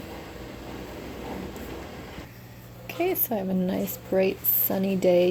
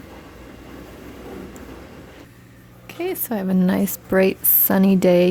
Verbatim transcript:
Okay, so I have a nice bright sunny day